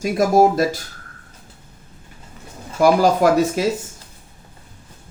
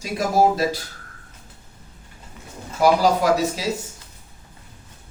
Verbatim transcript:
think about that formula for this case.